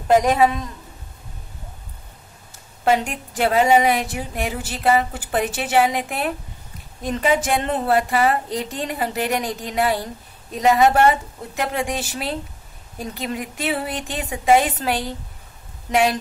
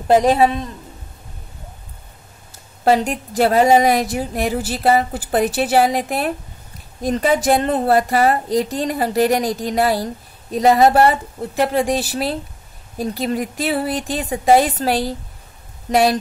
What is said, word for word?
पहले हम पंडित जवाहरलाल नेहरू जी का कुछ परिचय जान लेते हैं। इनका जन्म हुआ था अठारह सौ नवासी इलाहाबाद उत्तर प्रदेश में। इनकी मृत्यु हुई थी सत्ताईस मई